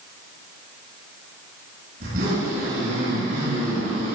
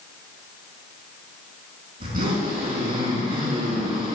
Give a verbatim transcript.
(no speech)